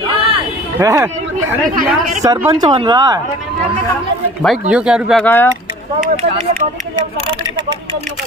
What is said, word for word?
सरपंच बन रहा है भाई। यो क्या रुपया का आया?